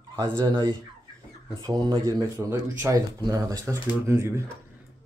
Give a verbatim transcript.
Haziran ayı sonuna girmek zorunda. üç aylık bunlar arkadaşlar. Gördüğünüz gibi